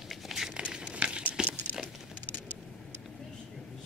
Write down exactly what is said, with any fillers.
(no speech)